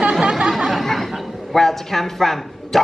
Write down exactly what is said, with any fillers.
Where to come from?